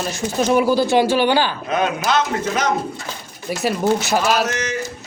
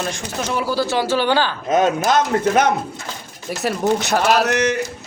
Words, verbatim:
মানে সুস্থ সবল কবুতর চঞ্চল হবে না। নাম নিচে নাম দেখছেন বুক সাদা